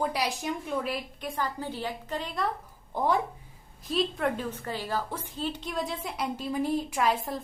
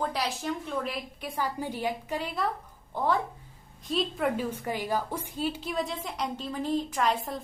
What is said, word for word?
Potassium chlorate के साथ में रिएक्ट करेगा और हीट प्रोड्यूस करेगा। उस हीट की वजह से एंटीमनी ट्राइसल्फाइड